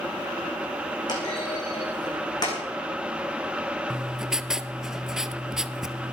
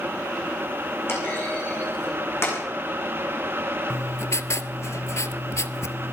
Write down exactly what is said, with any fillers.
(no speech)